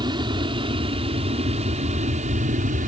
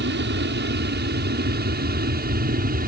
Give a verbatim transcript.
(no speech)